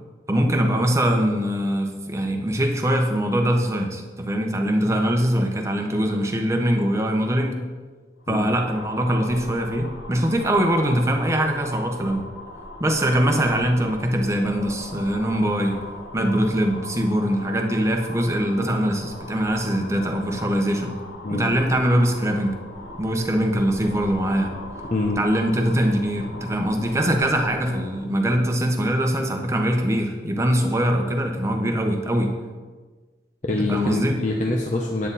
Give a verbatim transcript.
فممكن ابقى مثلا آه، في- يعني مشيت شويه في الموضوع داتا ساينس، انت فاهمني، اتعلمت داتا اناليسيس وبعد كده اتعلمت جزء ماشين ليرنينج واي اي موديلنج. فلا الموضوع كان لطيف شويه فيه، مش لطيف قوي برضه، انت فاهم، اي حاجه فيها صعوبات في الاول. بس لكن مثلا اتعلمت مكاتب زي بندس، آه، نمباي، مات بروتليب، سيبورن، الحاجات دي اللي هي في جزء الداتا اناليسيس، بتعمل اناليسيس الداتا او فيرشواليزيشن. مم. واتعلمت اعمل ويب سكرابنج. الويب سكرابنج كان لطيف برضه معايا. مم. اتعلمت داتا انجينير، انت فاهم قصدي، كذا كذا حاجه في المجال الداتا ساينس. مجال الداتا ساينس على فكره مجال كبير، يبان صغير او كده لكن هو كبير قوي قوي. انت اللي فاهم كان قصدي. اللي كان نفسي اخش